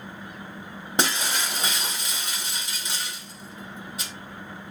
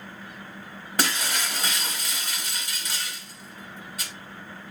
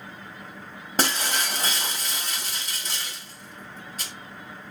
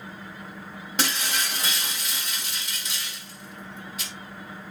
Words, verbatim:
(no speech)